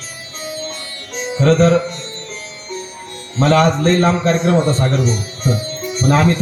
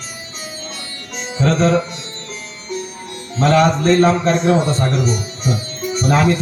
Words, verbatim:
खरं तर मला आज लई लांब कार्यक्रम होता सागर भाऊ, पण आम्ही